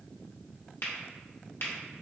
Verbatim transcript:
(no speech)